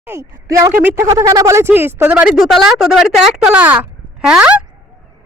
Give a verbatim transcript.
তুই আমাকে মিথ্যা কথা কেন বলেছিস? তোদের বাড়ি দুতলা, তোদের বাড়িতে একতলা। হ্যাঁ,